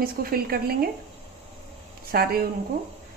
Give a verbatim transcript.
इसको फिल कर लेंगे सारे उनको